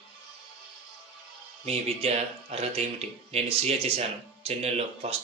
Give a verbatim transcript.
మీ విద్యా అర్హత ఏమిటి? నేను సీఏ చేశాను. చెన్నైలో ఫస్ట్